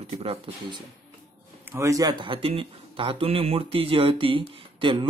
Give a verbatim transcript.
પ્રાપ્ત થઈ છે। હવે જે ધાતુની ધાતુની મૂર્તિ જે હતી તે